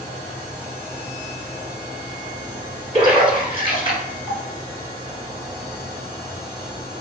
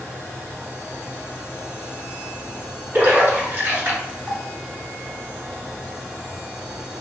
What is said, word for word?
(no speech)